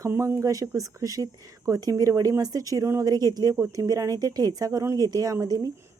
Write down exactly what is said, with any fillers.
खमंग अशी खुसखुशीत कोथिंबीर वडी मस्त चिरून वगैरे घेतली आहे कोथिंबीर आणि ते ठेचा करून घेते. यामध्ये मी